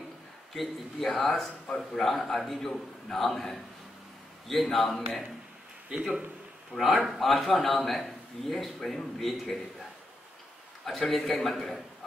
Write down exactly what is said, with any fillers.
कि इतिहास और पुराण आदि जो नाम है, ये नाम में ये जो पुराण पांचवा नाम है, ये स्वयं वेद का देता है। अक्षरवेद का एक मंत्र है।